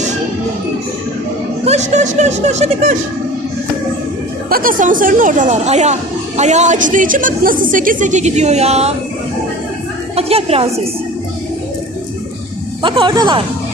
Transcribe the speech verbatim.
Koş koş koş koş hadi koş. Bak asansörün oradalar. Ayağı, ayağı açtığı için bak nasıl seke seke gidiyor ya. Hadi gel prenses. Bak oradalar.